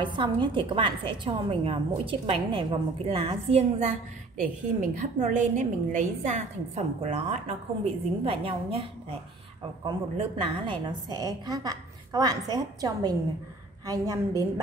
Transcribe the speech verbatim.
Xong nhé, thì các bạn sẽ cho mình mỗi chiếc bánh này vào một cái lá riêng ra, để khi mình hấp nó lên ấy, mình lấy ra thành phẩm của nó, nó không bị dính vào nhau nhé. Đấy, có một lớp lá này nó sẽ khác ạ. Các bạn sẽ hấp cho mình hai mươi lăm đến